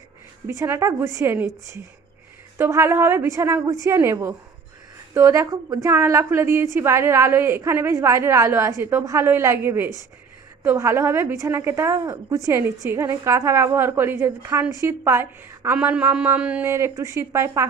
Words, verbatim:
বিছানাটা গুছিয়ে নিচ্ছি, তো ভালো হবে বিছানা গুছিয়ে নেব। তো দেখো জানালা খুলে দিয়েছি, বাইরের আলো, এখানে বেশ বাইরের আলো আসে, তো ভালোই লাগে বেশ। তো ভালোভাবে বিছানাকেটা গুছিয়ে নিচ্ছি। এখানে কাঁথা ব্যবহার করি, যেহেতু ঠান্ডা শীত পায়, আমার মাম্মামের একটু শীত পায়,